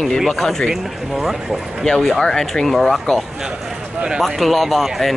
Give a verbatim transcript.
Dude, what country? In Morocco. Yeah, we are entering Morocco. Baklava and